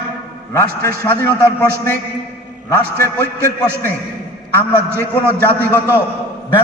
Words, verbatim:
রাষ্ট্রের স্বাধীনতার প্রশ্নে, রাষ্ট্রের ঐক্যের প্রশ্নে আমরা যে কোনো জাতিগত